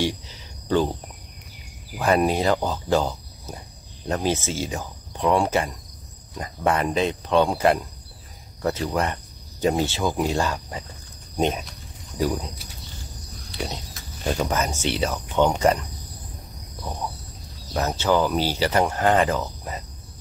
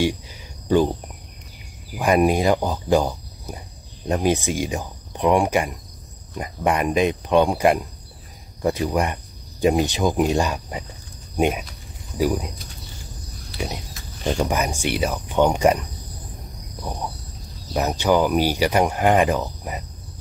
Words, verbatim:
ปลูกวันนี้แล้วออกดอกนะแล้วมีสี่ดอกพร้อมกันนะบานได้พร้อมกันก็ถือว่าจะมีโชคมีลาภนะเนี่ยดูนี่เดี๋ยวนี้แล้วก็บานสี่ดอกพร้อมกันโอ้บางช่อมีกระทั่งห้าดอกนะ